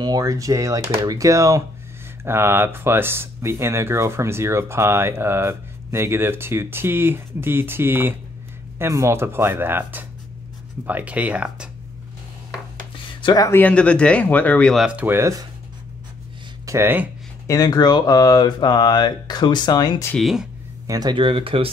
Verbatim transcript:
more j, like there we go, uh, plus the integral from zero pi of negative two t dt, and multiply that by k hat. So at the end of the day, what are we left with? Okay, integral of uh, cosine t, antiderivative cosine